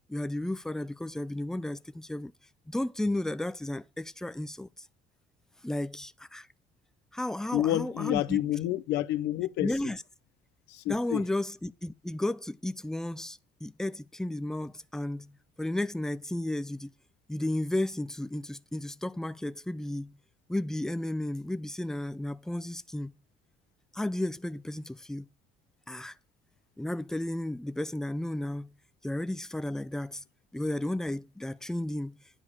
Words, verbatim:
You are the real father because you have been the one that's taking care of me. Don't you know that that is an extra insult? Like, how You how want how how you are did the you? mumu you are the mumu person. Yes, that one Sotey. just he, he, he got to eat once. He ate, he cleaned his mouth, and for the next nineteen years, you dey you dey invest into into into stock market. Will be will be M M M. Will be say na na Ponzi scheme. How do you expect the person to feel? Ah, you now be telling the person that no, now you're already his father like that because you're the one that that trained him.